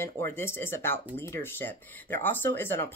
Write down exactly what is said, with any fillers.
or this is about leadership. There also is an